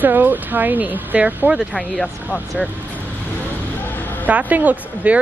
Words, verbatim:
So tiny. They're for the Tiny Desk concert. That thing looks very